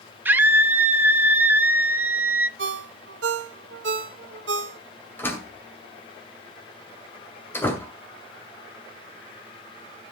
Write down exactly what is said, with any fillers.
(no speech)